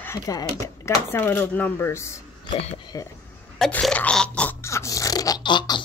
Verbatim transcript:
Okay, got some little numbers.